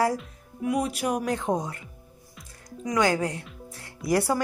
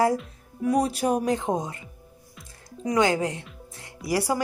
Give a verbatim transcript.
mucho mejor. nueve. Y eso me